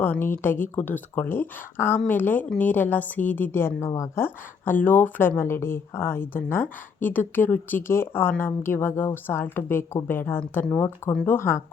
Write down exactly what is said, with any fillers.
ನೀಟಾಗಿ ಕುದಿಸ್ಕೊಳ್ಳಿ. ಆಮೇಲೆ ನೀರೆಲ್ಲ ಸೀದಿದೆ ಅನ್ನೋವಾಗ ಲೋ ಫ್ಲೇಮಲ್ಲಿಡಿ ಇದನ್ನು. ಇದಕ್ಕೆ ರುಚಿಗೆ ನಮ್ಗೆ ಇವಾಗ ಸಾಲ್ಟ್ ಬೇಕು ಬೇಡ ಅಂತ ನೋಡಿಕೊಂಡು ಹಾಕಿ